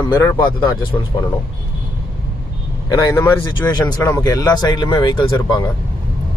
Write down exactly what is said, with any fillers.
Mirror பார்த்து தான் adjustments பண்ணணும். ஏன்னா இந்த மாதிரி சிச்சுவேஷன்ஸில் நமக்கு எல்லா சைட்லையுமே வெஹிக்கல்ஸ் இருப்பாங்க.